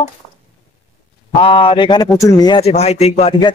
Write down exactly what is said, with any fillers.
আর এখানে প্রচুর মেয়ে আছে ভাই, দেখবা, ঠিক আছে?